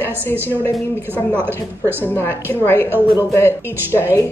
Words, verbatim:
essays, you know what I mean? Because I'm not the type of person that can write a little bit each day.